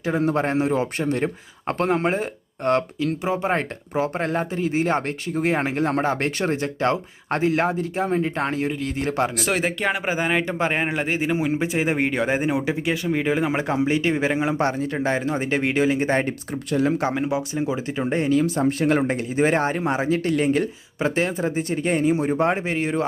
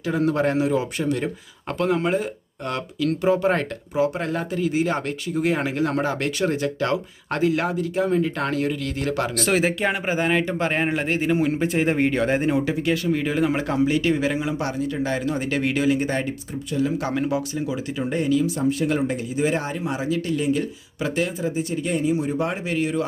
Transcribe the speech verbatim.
എന്ന് പറയുന്ന ഒരു ഓപ്ഷൻ വരും. അപ്പോൾ നമ്മൾ ഇൻപ്രോപ്പറായിട്ട് പ്രോപ്പർ അല്ലാത്ത രീതിയിൽ അപേക്ഷിക്കുകയാണെങ്കിൽ നമ്മുടെ അപേക്ഷ റിജക്റ്റ് ആവും. അതില്ലാതിരിക്കാൻ വേണ്ടിയിട്ടാണ് ഈ ഒരു രീതിയിൽ പറഞ്ഞത്. സോ ഇതൊക്കെയാണ് പ്രധാനമായിട്ടും പറയാനുള്ളത്. ഇതിന് മുൻപ് ചെയ്ത വീഡിയോ, അതായത് നോട്ടിഫിക്കേഷൻ വീഡിയോയിൽ നമ്മൾ കംപ്ലീറ്റ് വിവരങ്ങളും പറഞ്ഞിട്ടുണ്ടായിരുന്നു. അതിൻ്റെ വീഡിയോ ലിങ്ക് താഴെ ഡിസ്ക്രിപ്ഷനിലും കമൻറ്റ് ബോക്സിലും കൊടുത്തിട്ടുണ്ട്. ഇനിയും സംശയങ്ങളുണ്ടെങ്കിൽ, ഇതുവരെ ആരും അറിഞ്ഞിട്ടില്ലെങ്കിൽ പ്രത്യേകം ശ്രദ്ധിച്ചിരിക്കുക. ഇനിയും ഒരുപാട് പേര് ഈ ഒരു